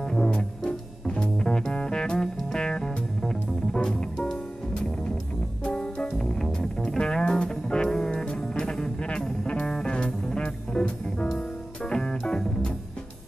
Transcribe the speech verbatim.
(no speech)